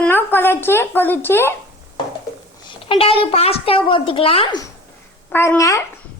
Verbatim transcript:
இன்னும் கொதிச்சு கொதிச்சு ரெண்டாவது பாஸ்தா ஊற்றிக்கலாம் பாருங்க.